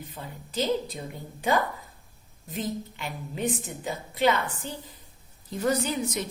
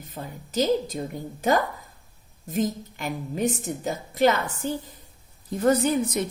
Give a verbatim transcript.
for a day during the week and missed the class. See, he was ill, so it